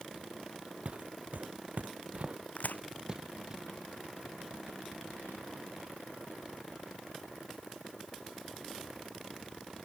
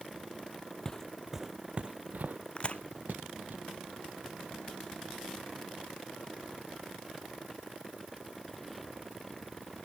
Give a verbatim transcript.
(no speech)